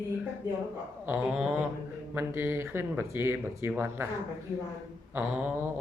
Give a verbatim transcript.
ดีแป๊บเดียวแล้วก็อ๋อมันดีขึ้นบักกี่บักกี่วันล่ะบักกี่วันอ๋อ